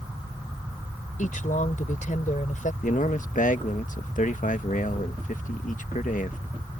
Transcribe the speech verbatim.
each longed to be tender and effective. The enormous bag limits of thirty-five rail and fifty each per day have